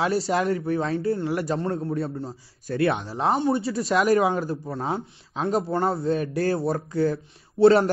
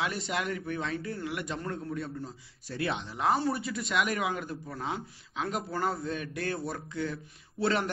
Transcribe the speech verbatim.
ஜாலியாக சேலரி போய் வாங்கிட்டு நல்லா ஜம்முன்னு இருக்க முடியும் அப்படின்னுவாங்க. சரி, அதெல்லாம் முடிச்சுட்டு சேலரி வாங்குறதுக்கு போனால் அங்கே போனால் டே ஒர்க்கு ஒரு அந்த